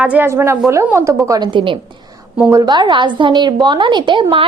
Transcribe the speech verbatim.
কাজে আসবে না বলেও মন্তব্য করেন তিনি। মঙ্গলবার রাজধানীর বনানীতে